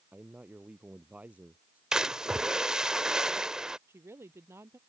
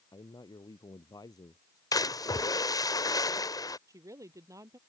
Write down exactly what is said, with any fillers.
I'm not your legal advisor. She really did not know.